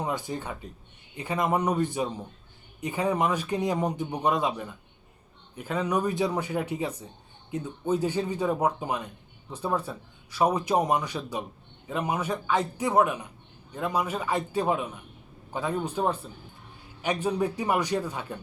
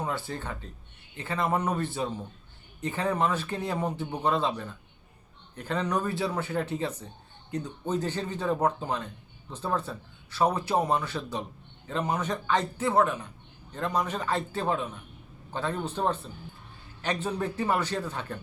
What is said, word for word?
ওনার সেই খাঁটি, এখানে আমার নবীর জন্ম, এখানের মানুষকে নিয়ে মন্তব্য করা যাবে না। এখানে নবীর জন্ম সেটা ঠিক আছে, কিন্তু ওই দেশের ভিতরে বর্তমানে বুঝতে পারছেন সব হচ্ছে অমানুষের দল। এরা মানুষের আয়ত্তে পড়ে না, এরা মানুষের আয়ত্তে পড়ে না। কথা কি বুঝতে পারছেন? একজন ব্যক্তি মালয়েশিয়াতে থাকেন,